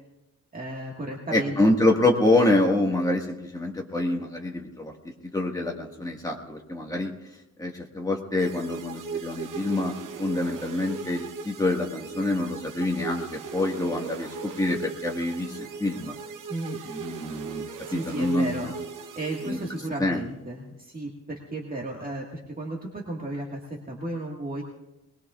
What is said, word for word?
ehm, Ecco, non te lo correttamente. propone o magari semplicemente poi magari devi trovarti il titolo della canzone esatto, perché magari, ehm, certe volte quando quando si vedevano i film, fondamentalmente il titolo della canzone non lo sapevi neanche, poi lo andavi a scoprire perché avevi visto il film. Mh. Mhmm, Sì, capito? sì, è Non non vero. E in questo questo sen sicuramente. Sì, perché è vero, ehm, perché quando tu poi compravi la cassetta, vuoi o non vuoi